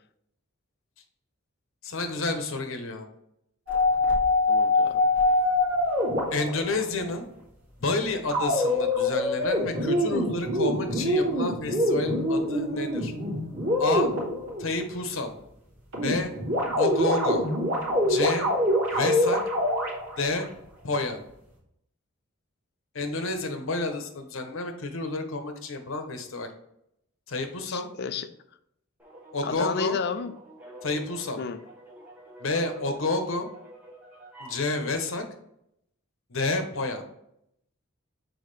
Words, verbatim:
Sana güzel bir soru geliyor. Tamamdır abi. Endonezya'nın Bali adasında düzenlenen ve kötü ruhları kovmak için yapılan festivalin adı nedir? A. Thaipusam, B. Ogogo, C. Vesak, D. Poya. Endonezya'nın Bali adasında düzenlenen ve kötü ruhları kovmak için yapılan festival. Thaipusam, e, şey. Ogogo, neydi abi? Thaipusam, Hı. B. Ogogo, C. Vesak, D. Poya.